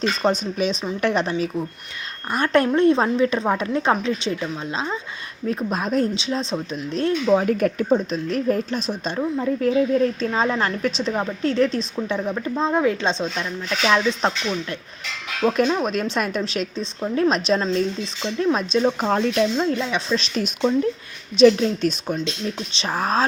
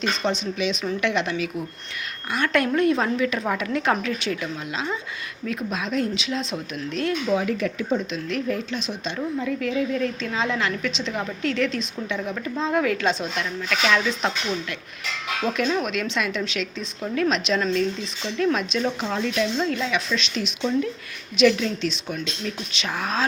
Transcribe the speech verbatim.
తీసుకోవాల్సిన ప్లేస్లు ఉంటాయి కదా మీకు, ఆ టైంలో ఈ వన్ లీటర్ వాటర్ని కంప్లీట్ చేయటం వల్ల మీకు బాగా ఇంచ్ లాస్ అవుతుంది, బాడీ గట్టి పడుతుంది, వెయిట్ లాస్ అవుతారు. మరి వేరే వేరే తినాలని అనిపించదు కాబట్టి ఇదే తీసుకుంటారు కాబట్టి బాగా వెయిట్ లాస్ అవుతారనమాట. క్యాలరీస్ తక్కువ ఉంటాయి. ఓకేనా, ఉదయం సాయంత్రం షేక్ తీసుకోండి, మధ్యాహ్నం మీల్ తీసుకోండి, మధ్యలో ఖాళీ టైంలో ఇలా ఎఫ్రెష్ తీసుకోండి, జెడ్ డ్రింక్ తీసుకోండి. మీకు చాలా